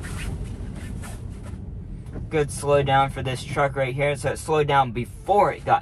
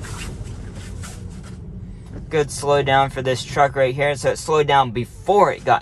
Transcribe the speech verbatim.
Good slow down for this truck right here. So it slowed down before it got